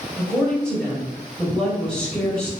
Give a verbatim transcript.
According to them, the blood was scarce